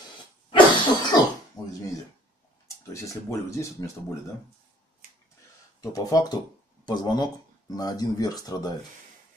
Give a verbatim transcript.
Ой, извините. То есть, если боль вот здесь, вот вместо боли, да, то по факту позвонок на один верх страдает.